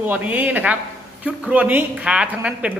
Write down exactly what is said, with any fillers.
ตัวนี้นะครับชุดครัวนี้ขาทั้งนั้นเป็น